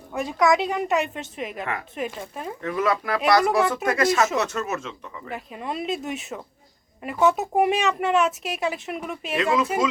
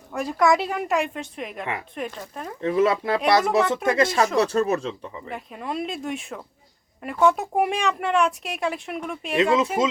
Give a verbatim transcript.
ওই যে কার্ডিগান টাইপের সোয়েটার সোয়েটার তাই না এগুলো আপনার পাঁচ বছর থেকে সাত বছর পর্যন্ত হবে দেখেন অনলি দুইশো মানে কত কমে আপনারা আজকে এই কালেকশনগুলো পেয়ে যাচ্ছেন